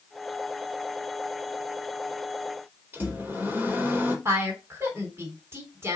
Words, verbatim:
Fire couldn't be deep down.